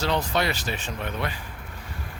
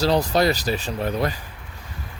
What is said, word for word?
It's an old fire station, by the way.